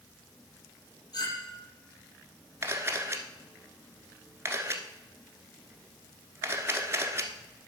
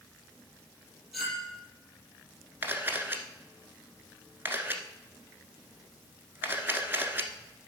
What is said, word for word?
(no speech)